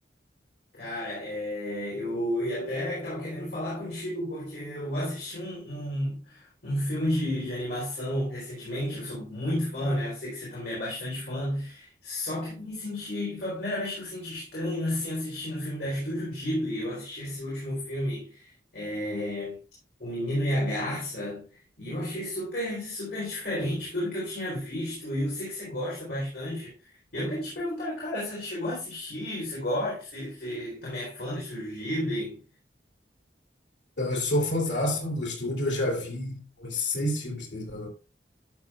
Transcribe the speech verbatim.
Cara, é, eu ia até estava querendo falar contigo, porque eu assisti um, um, um filme de, de animação recentemente, eu sou muito fã, né? Eu sei que você também é bastante fã. Só que eu me senti, foi a primeira vez que eu senti estranho assim assistindo o filme da Estúdio Ghibli. Eu assisti esse último filme, é, O Menino e a Garça, e eu achei super, super diferente de tudo que eu tinha visto. E eu sei que você gosta bastante. E eu queria te perguntar, cara, você chegou a assistir? Você gosta? Você, você também é fã do Estúdio Ghibli? Então, eu sou fãzaço do estúdio, eu já vi uns seis filmes dele, né?